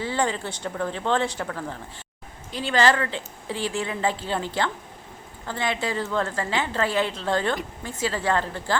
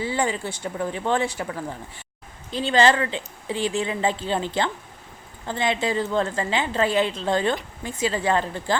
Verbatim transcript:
എല്ലാവർക്കും ഇഷ്ടപ്പെടും, ഒരുപോലെ ഇഷ്ടപ്പെടുന്നതാണ്. ഇനി വേറൊരു രീതിയിൽ ഉണ്ടാക്കി കാണിക്കാം. അതിനായിട്ട് ഇതുപോലെ തന്നെ ഡ്രൈ ആയിട്ടുള്ള ഒരു മിക്സിയുടെ ജാർ എടുക്കുക.